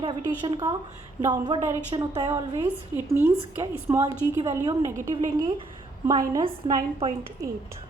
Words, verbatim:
Gravitation का downward direction होता है ऑलवेज। इट मीन्स क्या स्मॉल जी की वैल्यू हम नेगेटिव लेंगे माइनस नाइन पॉइंट एट।